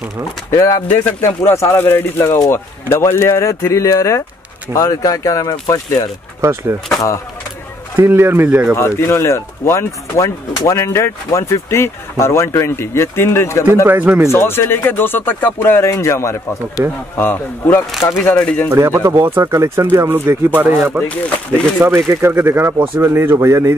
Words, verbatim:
इधर आप देख सकते हैं पूरा सारा वेराइटीज लगा हुआ है। डबल लेयर है, थ्री लेयर है और क्या क्या नाम है, फर्स्ट लेयर है। फर्स्ट लेयर, हाँ तीन लेयर मिल जाएगा। हाँ तीनों layer one one one hundred one fifty और वन ट्वेंटी, ये तीन रेंज का, तीन मतलब प्राइस में मिल जाएगा। सौ से लेके दो सौ तक का पूरा रेंज है हमारे पास। ओके हाँ, पूरा काफी सारा डिजाइन। और यहाँ पर तो बहुत सारा कलेक्शन भी हम लोग देख ही पा रहे हैं। यहाँ पर देखिए सब एक एक करके दिखाना पॉसिबल नहीं है, जो भैया नहीं